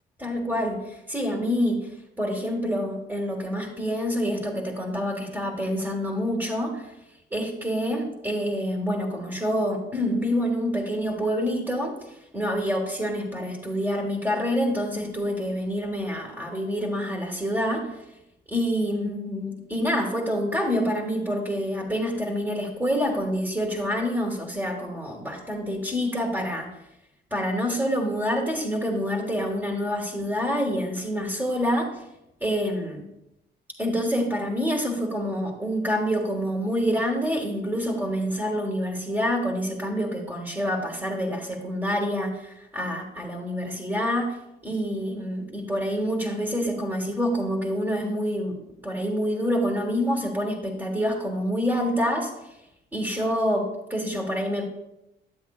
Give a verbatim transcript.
Tal cual. Sí, a mí, por ejemplo, en lo que más pienso, y esto que te contaba que estaba pensando mucho, es que, eh, bueno, como yo vivo en un pequeño pueblito, no había opciones para estudiar mi carrera, entonces tuve que venirme a, a vivir más a la ciudad. Y, y nada, fue todo un cambio para mí porque apenas terminé la escuela con dieciocho años, o sea, como bastante chica para para no solo mudarte, sino que mudarte a una nueva ciudad y encima sola. Em, entonces para mí eso fue como un cambio como muy grande, incluso comenzar la universidad con ese cambio que conlleva pasar de la secundaria a, a la universidad y, y por ahí muchas veces es como decís vos, como que uno es muy, por ahí muy duro con uno mismo, se pone expectativas como muy altas y yo, qué sé yo, por ahí me